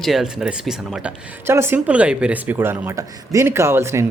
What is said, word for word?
చేయాల్సిన రెసిపీస్ అనమాట. చాలా సింపుల్గా అయిపోయే రెసిపీ కూడా అనమాట. దీనికి కావాల్సిన